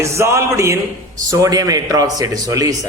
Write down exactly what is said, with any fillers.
dissolved in sodium hydroxide solution.